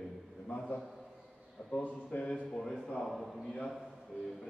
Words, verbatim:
demanda a todos ustedes por esta oportunidad. Eh,